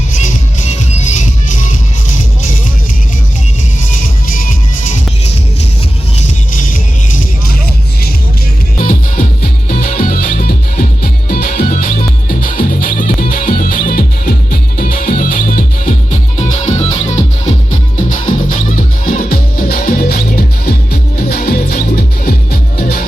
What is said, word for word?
(no speech)